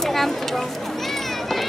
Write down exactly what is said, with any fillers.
Nem tudom.